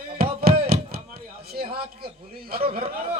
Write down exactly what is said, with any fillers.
બાપા ભાઈ આ મારી હાથે હાથ કે ભૂલી